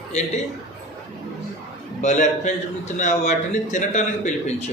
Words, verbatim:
ఏంటి బలి అర్పించిన వాటిని తినటానికి పిలిపించావు.